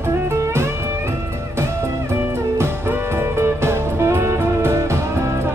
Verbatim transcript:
(no speech)